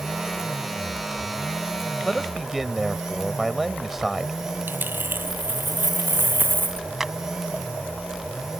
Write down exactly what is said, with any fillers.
Let us begin, therefore, by laying aside